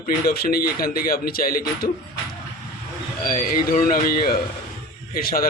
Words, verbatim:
print অপশানে গিয়ে এখান থেকে আপনি চাইলে কিন্তু এই ধরুন আমি এর সাদা